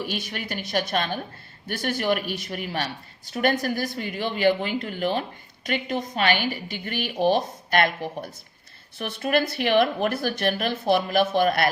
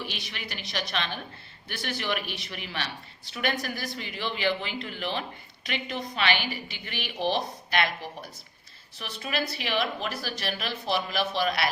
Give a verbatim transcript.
Ishwari Taniksha channel. This is your Ishwari ma'am. Students, in this video we are going to learn trick to find degree of alcohols. So students, here what is the general formula for alcohol?